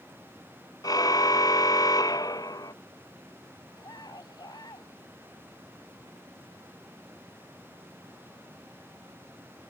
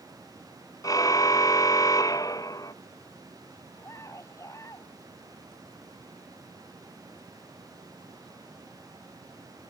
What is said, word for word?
(no speech)